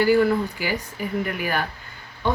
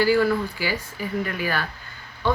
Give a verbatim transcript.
Yo digo no juzgues, es en realidad